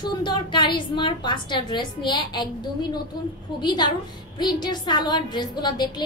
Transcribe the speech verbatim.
সুন্দর কারিজমার পাঁচটা ড্রেস নিয়ে একদমই নতুন, খুবই দারুণ প্রিন্টের সালোয়ার ড্রেসগুলো দেখলে